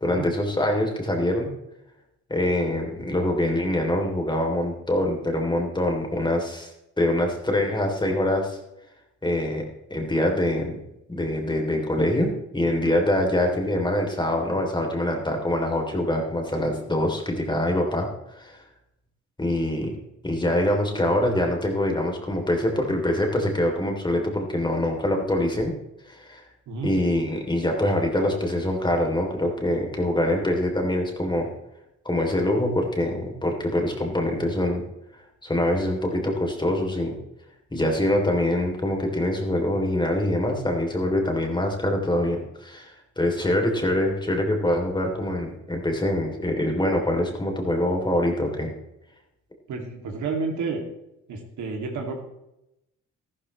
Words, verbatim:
Durante esos años que salieron, eh, los jugué en línea, ¿no? Jugaba un montón, pero un montón, unas, de unas tres a seis horas eh, en días de, de, de, de colegio y en días de allá de fin de semana, el sábado, ¿no? El sábado yo me levantaba como a las ocho, jugaba como hasta las dos que llegaba mi papá. Y, y ya digamos que ahora ya no tengo, digamos, como P C, porque el P C pues se quedó como obsoleto porque no, nunca lo actualicé. Ujú. Y, y ya pues ahorita los P C son caros, ¿no? Creo que, que jugar en P C también es como, como ese lujo porque, porque pues los componentes son, son a veces un poquito costosos y, y ya si uno también como que tiene sus juegos originales y demás, también se vuelve también más caro todavía. Entonces chévere, chévere, chévere que puedas jugar como en, en P C. Eh, Es bueno, ¿cuál es como tu juego favorito? ¿O qué? Pues, pues realmente, este, yo tampoco